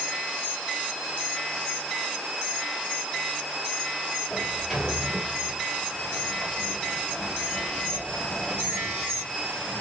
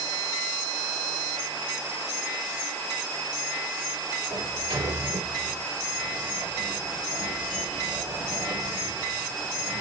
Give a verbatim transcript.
(no speech)